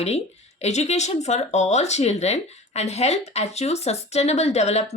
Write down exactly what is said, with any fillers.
education for all children and help achieve sustainable development